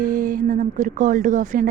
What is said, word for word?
ഇന്ന് നമുക്കൊരു cold coffee ഉണ്ടാക്കി